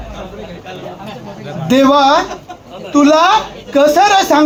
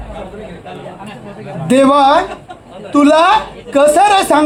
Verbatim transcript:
देवा तुला कसं सांग